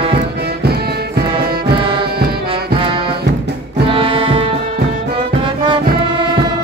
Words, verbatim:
(no speech)